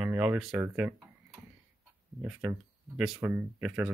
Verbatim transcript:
on the other circuit. If the this one if there's a